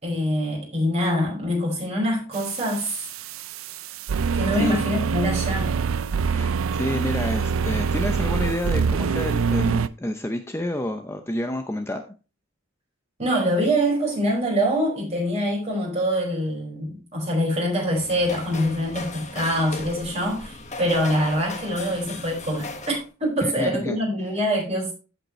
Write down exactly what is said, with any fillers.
Eh, y nada, me cocinó unas cosas que no me imagino comer allá. Sí, mira, este, ¿tienes alguna idea de cómo hacer el, el- el ceviche o, o te llegaron a comentar? No, lo vi a él cocinándolo y tenía ahí como todo el, o sea, las diferentes recetas con los diferentes pescados y qué sé yo, pero la verdad es que lo único que hice fue comer. O sea, no tengo ni idea de qué,